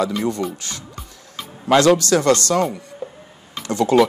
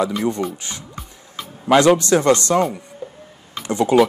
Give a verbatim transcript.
mil volts. Mas a observação, eu vou colocar